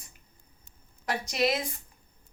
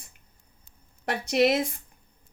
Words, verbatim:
purchase